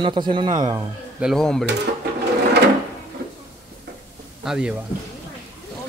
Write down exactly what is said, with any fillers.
No está haciendo nada de los hombres. Nadie va.